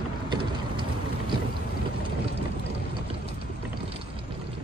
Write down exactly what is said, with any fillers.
(no speech)